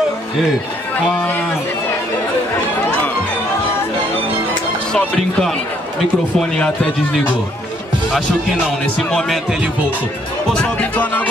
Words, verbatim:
É. Ah, só brincando, o microfone até desligou. Acho que não, nesse momento ele voltou. Pô, só brincando agora.